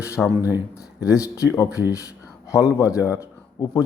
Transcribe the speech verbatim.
সামনে registry office, হল বাজার, উপ